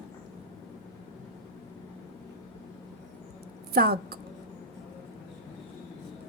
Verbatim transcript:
चाक,